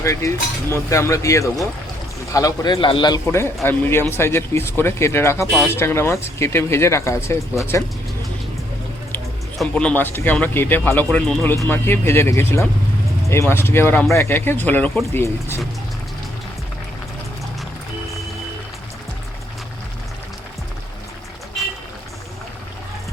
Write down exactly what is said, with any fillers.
তরকারির মধ্যে আমরা দিয়ে দেবো ভালো করে লাল লাল করে আর মিডিয়াম সাইজের পিস করে কেটে রাখা পাঁচ ট্যাংরা মাছ কেটে ভেজে রাখা আছে, দেখতে পাচ্ছেন। সম্পূর্ণ মাছটিকে আমরা কেটে ভালো করে নুন হলুদ মাখিয়ে ভেজে রেখেছিলাম। এই মাছটিকে এবার আমরা একে একে ঝোলের ওপর দিয়ে দিচ্ছি।